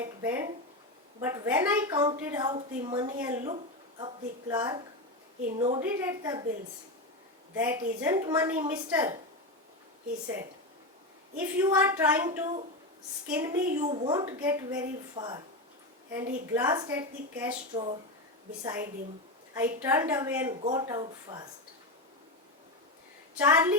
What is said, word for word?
went, but when I counted out the money and looked up the clerk, he nodded at the bills. That isn't money, mister, he said. If you are trying to skin me, you won't get very far. And he glanced at the cash drawer beside him. I turned away and got out fast. Charlie